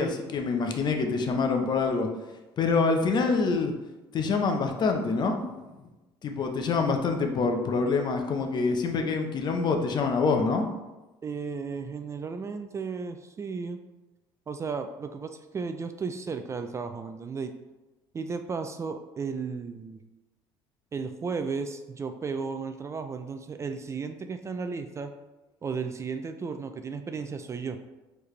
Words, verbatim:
Así que me imaginé que te llamaron por algo. Pero al final te llaman bastante, ¿no? Tipo, te llaman bastante por problemas, como que siempre que hay un quilombo te llaman a vos, ¿no? Eh, generalmente sí. O sea, lo que pasa es que yo estoy cerca del trabajo, ¿me entendéis? Y de paso, el, el jueves yo pego en el trabajo, entonces el siguiente que está en la lista, o del siguiente turno que tiene experiencia, soy yo.